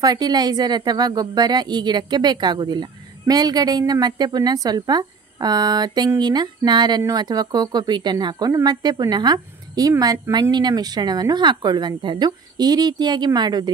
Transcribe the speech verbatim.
Fertiliser ಅಥವಾ ಗೊಬ್ಬರ ಈ ಗಿಡಕ್ಕೆ ಬೇಕಾಗುವುದಿಲ್ಲ. ಮೇಲ್ಗಡೆಯಿಂದ ಮತ್ತೆ ಪುನಃ ಸ್ವಲ್ಪ ತೆಂಗಿನ ನಾರನ್ನು ಅಥವಾ ಕೋಕೋಪೀಟನ್ನು ಹಾಕ್ಕೊಂಡು ಮತ್ತೆ ಪುನಃ ಈ ಮಣ್ಣಿನ ಮಿಶ್ರಣವನ್ನು ಹಾಕ್ಕೊಳ್ಳುವಂಥದ್ದು. ಈ ರೀತಿಯಾಗಿ ಮಾಡೋದ್ರಿಂದ